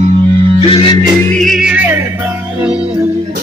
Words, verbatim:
Could it be anybody?